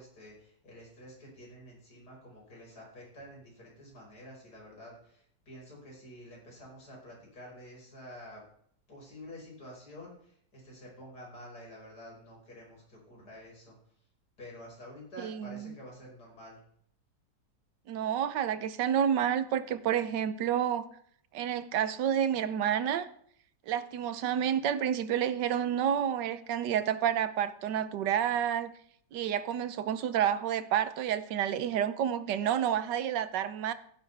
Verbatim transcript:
este, el estrés que tienen encima como que les afectan en diferentes maneras, y la verdad pienso que si le empezamos a platicar de esa posible situación, este se ponga mala, y la verdad no queremos que ocurra eso, pero hasta ahorita parece Sí. que va a ser normal. No, ojalá que sea normal, porque por ejemplo, en el caso de mi hermana, lastimosamente al principio le dijeron, no, eres candidata para parto natural, y ella comenzó con su trabajo de parto y al final le dijeron como que no, no vas a dilatar más.